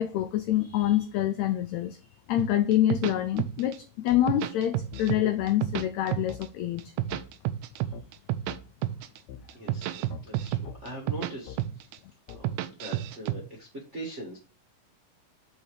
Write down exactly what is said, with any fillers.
focusing on skills and results and continuous learning, which demonstrates relevance regardless of age. Yes, that's true. I have noticed um, that uh, expectations